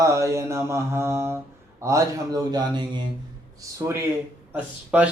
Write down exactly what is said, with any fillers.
नमः। आज हम लोग जानेंगे सूर्य स्पष्ट